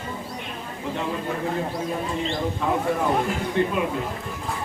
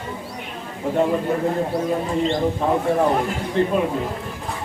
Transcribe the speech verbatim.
બધા પરિવારનો સાવ કરાવો એ પણ